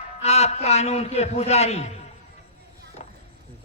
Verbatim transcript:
आप कानून के पुजारी